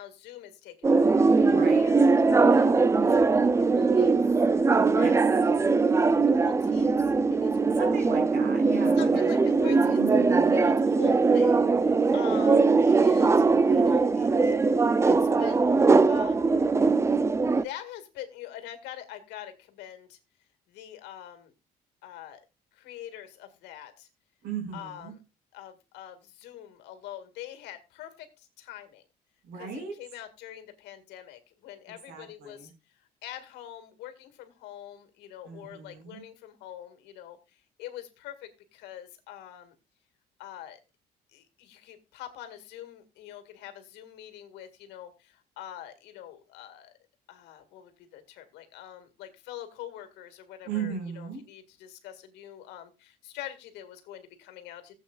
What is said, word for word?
Zoom is taking over, right? Something like that, yeah. Something like that, where it's, it's, um, that has been, you know, and I've got to, I've got to commend the um, uh, creators of that, mm-hmm. um, of of Zoom alone. They had perfect timing. Right. It came out during the pandemic when everybody exactly. was at home, working from home, you know, mm-hmm. or like learning from home, you know, it was perfect because um, uh, you could pop on a Zoom, you know, could have a Zoom meeting with, you know, uh, you know, uh, uh, what would be the term, like, um, like fellow coworkers or whatever, mm-hmm. you know, if you needed to discuss a new um, strategy that was going to be coming out. It,